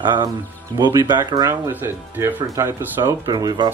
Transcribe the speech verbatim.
Um, we'll be back around with a different type of soap, and we've also